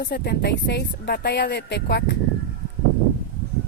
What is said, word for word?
setenta y seis, Batalla de Tecuac.